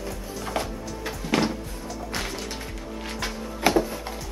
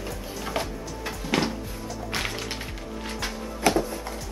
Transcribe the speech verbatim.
(no speech)